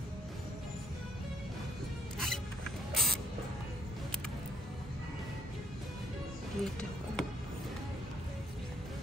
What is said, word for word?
Beautiful.